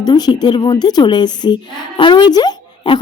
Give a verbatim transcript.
একদম শীতের মধ্যে চলে এসেছি। আর ওই যে এখন